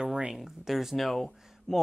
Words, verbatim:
ring. There's no